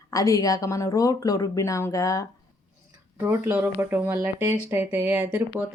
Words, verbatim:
అదిగాక మనం రోట్లో రుబ్బినాముగా, రోట్లో రుబ్బటం వల్ల టేస్ట్ అయితే అదిరిపోతుంది.